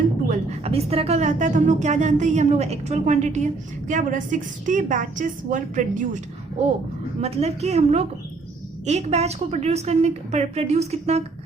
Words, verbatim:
Twelve. अब इस तरह का रहता है तो हम लोग क्या जानते हैं, ये हम लोग एक्चुअल क्वांटिटी है। क्या बोल रहा है, सिक्सटी बैचेस वर प्रोड्यूस्ड। ओ मतलब कि हम लोग एक बैच को प्रोड्यूस करने प्रोड्यूस कितना